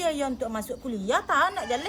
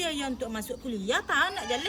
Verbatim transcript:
yang untuk masuk kuliah tak nak jalan.